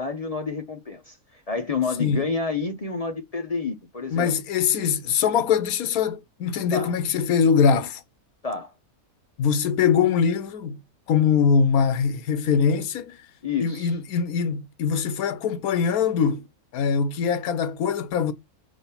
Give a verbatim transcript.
e o nó de recompensa. Aí tem o nó de Sim. ganhar item e o nó de perder item, por exemplo. Mas esses, só uma coisa, deixa eu só entender tá. como é que você fez o grafo. Tá. Você pegou um livro como uma referência e, e, e, e você foi acompanhando é, o que é cada coisa para